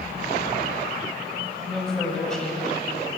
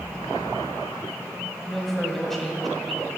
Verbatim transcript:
No further change.